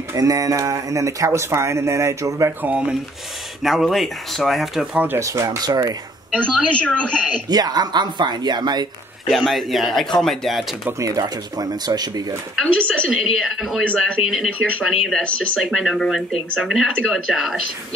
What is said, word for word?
And then, uh, and then the cat was fine, and then I drove her back home, and now we're late, so I have to apologize for that. I'm sorry. As long as you're okay. Yeah, I'm, I'm fine. Yeah, my, yeah, my, yeah, I called my dad to book me a doctor's appointment, so I should be good. I'm just such an idiot. I'm always laughing, and if you're funny, that's just, like, my number one thing, so I'm gonna have to go with Josh.